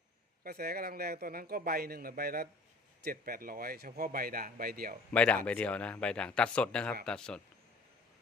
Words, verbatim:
กระแสกำลังแรงตอนนั้นก็ใบหนึ่งนะใบละเจ็ดแปดร้อยเฉพาะใบด่างใบเดียวใบด่างใบเดียวนะใบด่างตัดสดนะครับตัดสด